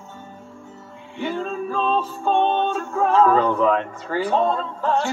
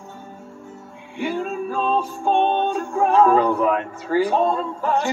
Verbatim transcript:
In a no photograph. We're going to line three.